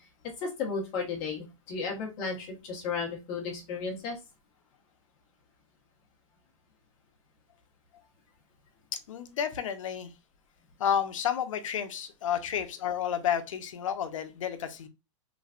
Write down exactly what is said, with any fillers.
It sets the mood for the day. Do you ever plan trips just around the food experiences? Mm, Definitely. Um, some of my trips uh, trips are all about tasting local del- delicacy.